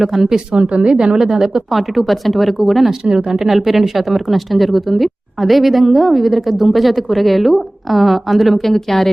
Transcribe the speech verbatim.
కనిపిస్తూ ఉంటుంది. దానివల్ల దాదాపు ఫార్టీ టూ పర్సెంట్ వరకు కూడా నష్టం జరుగుతుంది, అంటే నలభై రెండు శాతం వరకు నష్టం జరుగుతుంది. అదేవిధంగా వివిధ రకాల దుంపజాతి కూరగాయలు, అందులో ముఖ్యంగా క్యారెట్,